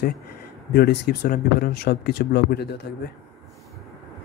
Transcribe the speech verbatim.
Video ডেসক্রিপশনে বিবরণ সব কিছু ব্লগ ভিডিও দেওয়া থাকবে।